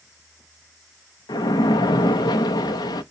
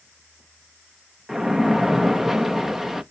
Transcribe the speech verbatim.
(no speech)